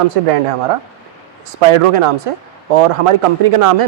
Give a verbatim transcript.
नाम से ब्रांड है हमारा, स्पाइडरो के नाम से, और हमारी कंपनी का नाम है